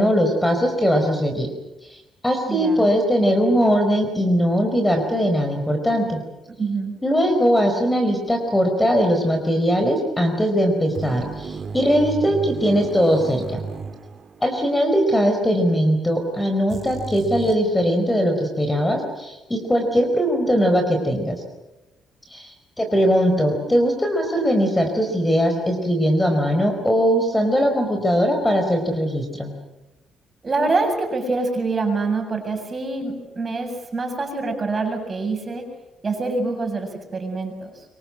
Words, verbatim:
los pasos que vas a seguir. Así yeah. puedes tener un orden y no olvidarte de nada importante. Uh-huh. Luego haz una lista corta de los materiales antes de empezar y revisa que tienes todo cerca. Al final de cada experimento, anota qué salió diferente de lo que esperabas y cualquier pregunta nueva que tengas. Te pregunto, ¿te gusta más organizar tus ideas escribiendo a mano o usando la computadora para hacer tu registro? La verdad es que prefiero escribir a mano porque así me es más fácil recordar lo que hice y hacer dibujos de los experimentos.